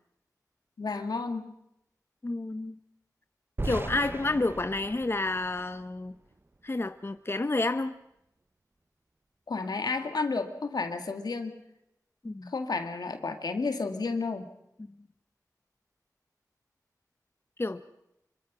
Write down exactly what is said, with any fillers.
và ngon. Ừm, kiểu ai cũng ăn được quả này hay là hay là kén người ăn không? Quả này ai cũng ăn được, không phải là sầu riêng, Ừ. không phải là loại quả kén như sầu riêng đâu. Kiểu